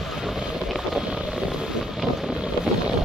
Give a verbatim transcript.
(no speech)